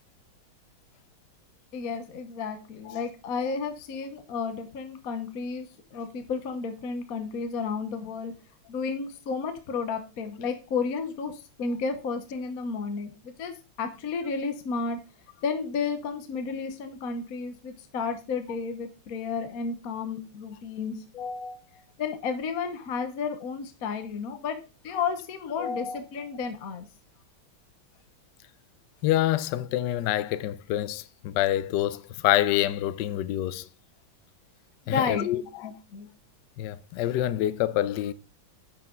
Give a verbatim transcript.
Yes, exactly. Like I have seen uh, different countries, uh, people from different countries around the world doing so much productive. Like Koreans do skincare first thing in the morning, which is actually really smart. Then there comes Middle Eastern countries, which starts their day with prayer and calm routines. Then everyone has their own style, you know, but they all seem more disciplined than us. Yeah, sometimes even I get influenced by those five a m routine videos. Right, Every exactly. yeah, everyone wake up early,